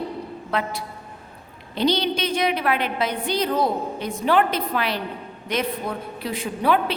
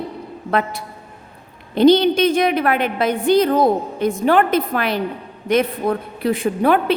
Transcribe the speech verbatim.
but any integer divided by zero is not defined. Therefore, Q should not be